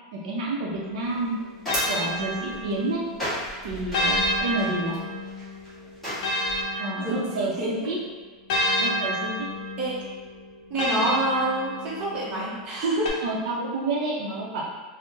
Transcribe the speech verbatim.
Về cái hãng của Việt Nam, của dược sĩ Tiến ấy, thì tên là gì nhỉ? Ờ, dược sĩ Tiến. Dược sĩ Tiến. Ê, nghe nó xích xích vậy mày. Ờ, tao cũng không biết ấy, nó